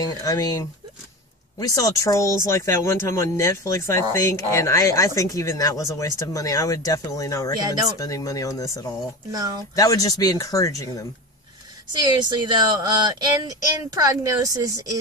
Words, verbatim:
I mean, we saw Trolls like that one time on Netflix, I think, and I, I think even that was a waste of money. I would definitely not recommend yeah, spending money on this at all. No. That would just be encouraging them. Seriously, though, uh, and, and Prognosis is